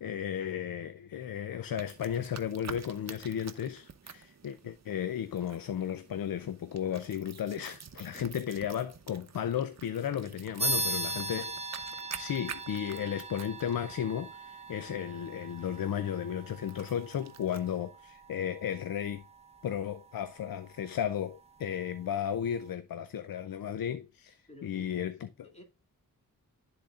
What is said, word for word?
eh, eh, o sea, España se revuelve con uñas y dientes. Eh, eh, y como somos los españoles un poco así brutales, la gente peleaba con palos, piedra, lo que tenía a mano, pero la gente sí, y el exponente máximo es el, el dos de mayo de mil ochocientos ocho, cuando eh, el rey pro-afrancesado eh, va a huir del Palacio Real de Madrid. Pero, y el...